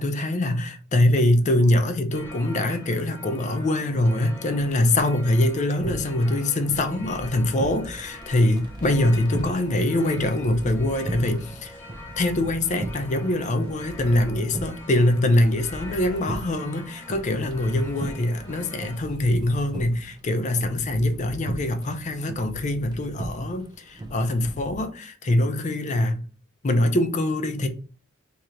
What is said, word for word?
Tôi thấy là tại vì từ nhỏ thì tôi cũng đã kiểu là cũng ở quê rồi á, cho nên là sau một thời gian tôi lớn lên xong rồi tôi sinh sống ở thành phố, thì bây giờ thì tôi có nghĩ quay trở ngược về quê. Tại vì theo tôi quan sát là giống như là ở quê tình làm nghĩa sớm, tình tình làng nghĩa xóm nó gắn bó hơn á. Có kiểu là người dân quê thì nó sẽ thân thiện hơn nè, kiểu là sẵn sàng giúp đỡ nhau khi gặp khó khăn á. Còn khi mà tôi ở ở thành phố á, thì đôi khi là mình ở chung cư đi thì